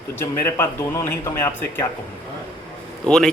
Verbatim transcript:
तो जब मेरे पास दोनों नहीं तो मैं आपसे क्या कहूँ? तो वो नहीं